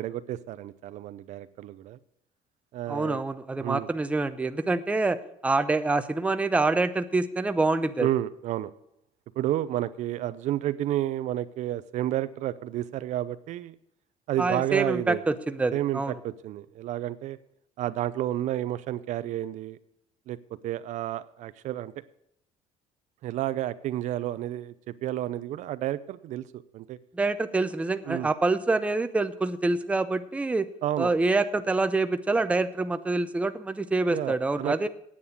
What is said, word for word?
ఎడగొట్టేస్తారండి చాలామంది డైరెక్టర్లు గూడా. ఆహ్, అవునవును. అది హ్మ్. మాత్రం నిజమే అండి. ఎందుకంటే ఆ డై ఆ సినిమా అనేది ఆ డైరెక్టర్ తీస్తేనే బావుండిద్దది. హ్మ్. అవును. ఇప్పుడు మనకి 'అర్జున్ రెడ్డిని' మనకి సేమ్ డైరెక్టర్ అక్కడ తీశారు గాబట్టి, అది ఆ! బాగా సేమ్ ఇంపాక్ట్ ఇదైంది. ఒచ్చిందది. సేమ్ అవును. ఇంపాక్ట్ వచ్చింది. ఎలాగంటే ఆహ్, దాంట్లో ఉన్న ఎమోషన్ క్యారీ అయింది. లేకపోతే ఆహ్, యాక్షన్ అంటే ఎలాగ యాక్టింగ్ జేయాలో అనేది చెప్పియాలో అనేది గూడా ఆ డైరెక్టర్‌కి దెలుసు. అంటే డైరెక్టర్ తెలుసు నిజంగా ఆహ్, హ్మ్. ఆ పల్స్ అనేది తెల్ కొంచెం తెలుసు కాబట్టి అవును. ఆహ్, ఏ యాక్టర్‌తో ఎలా చేపిచ్చాలో ఆ డైరెక్టర్‌కి మొత్తం తెలుసు కాబట్టి మంచిగా యాహ్! చేపిస్తాడు. అవును. అదే తనకి